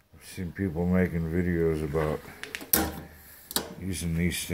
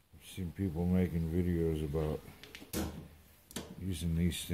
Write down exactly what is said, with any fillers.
I've seen people making videos about using these